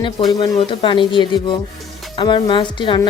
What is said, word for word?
পরিমাণ মতো পানি দিয়ে দিব। আমার মাছটি রান্না